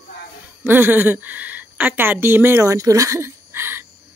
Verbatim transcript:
อากาศดีไม่ร้อนพุ่น